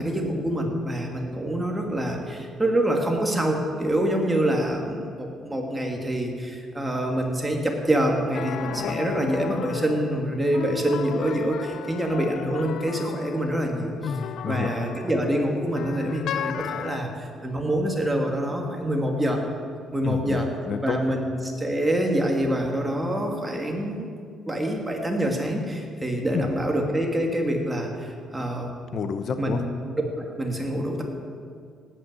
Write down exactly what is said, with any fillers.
Cái giấc ngủ của mình và mình ngủ nó rất là nó rất là không có sâu, kiểu, giống như là một một ngày thì, ờ, mình sẽ chập chờn, một ngày thì mình sẽ rất là dễ mất vệ sinh, rồi đi vệ sinh giữa giữa khiến cho nó bị ảnh hưởng lên cái sức khỏe của mình rất là nhiều. Và cái giờ đi ngủ của mình ở thời điểm hiện tại thì có thể là mình mong muốn nó sẽ rơi vào đâu đó khoảng mười một giờ, mười một giờ rất tốt. và mình sẽ dậy vào đâu đó khoảng bảy bảy tám giờ sáng thì để đảm bảo được cái cái cái việc là, ờ, Ngủ đủ giấc, đúng mình không? đúng rồi, mình sẽ ngủ đủ giấc.